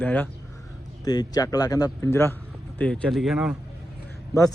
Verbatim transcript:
ਬਹਿ ਜਾ ਤੇ ਚੱਕ ਲਾ ਕਹਿੰਦਾ ਪਿੰਜਰਾ ਤੇ ਚੱਲ ਗਿਆ ਨਾ ਹੁਣ ਬਸ